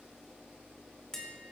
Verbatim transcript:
(no speech)